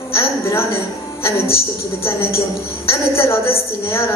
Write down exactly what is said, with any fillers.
Em birane, em ê tiştekî bite nekin, em ê te radestî neyara